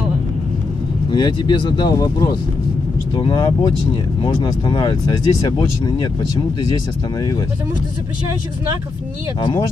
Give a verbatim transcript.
Ну я тебе задал вопрос, что на обочине можно останавливаться, а здесь обочины нет. Почему ты здесь остановилась? Потому что запрещающих знаков нет. А можно